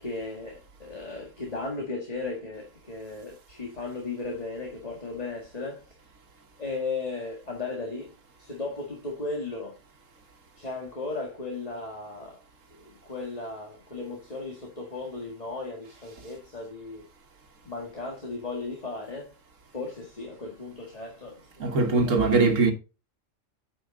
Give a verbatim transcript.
che, eh, che danno piacere, che, che ci fanno vivere bene, che portano benessere, e andare da lì. Se dopo tutto quello c'è ancora quella, quella, quell'emozione di sottofondo, di noia, di stanchezza, di mancanza di voglia di fare, forse sì, a quel punto certo. A quel punto magari è più